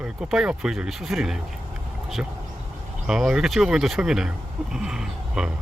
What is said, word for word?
꽃바위가 보이죠? 여기 수술이네, 여기. 그죠? 아, 이렇게 찍어보긴 또 처음이네요. 아.